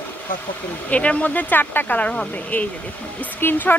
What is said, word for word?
এটার মধ্যে চারটা কালার হবে, এই যে দেখুন স্ক্রিনশট